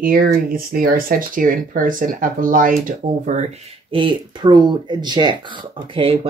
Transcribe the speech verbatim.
Aries, Leo, or Sagittarian person have lied over a project, okay?